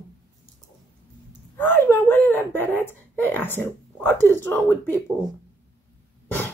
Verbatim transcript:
Oh, you are wearing that beret? Hey, I said, what is wrong with people?